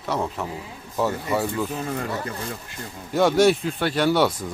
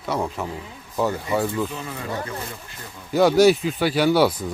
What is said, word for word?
Tamam tamam. Hadi hayırlı olsun. Ya ne istiyorsa kendi alsın.